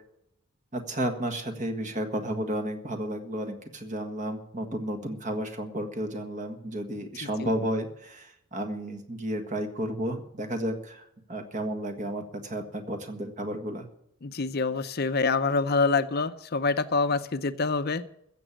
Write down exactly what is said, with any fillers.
আচ্ছা, আপনার সাথে এই বিষয়ে কথা বলে অনেক ভালো লাগলো। অনেক কিছু জানলাম। নতুন, নতুন খাবার সম্পর্কেও জানলাম। যদি জি, জি। সম্ভব হয় আমি গিয়ে ট্রাই করব। দেখা যাক আ কেমন লাগে আমার কাছে আপনার পছন্দের খাবারগুলা। জি, জি, অবশ্যই ভাই আমারও ভালো লাগলো। সময়টা কম আজকে যেতে হবে।